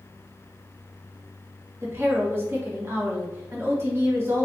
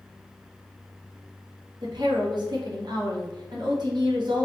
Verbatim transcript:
The peril was thickening hourly, and Otigny resolved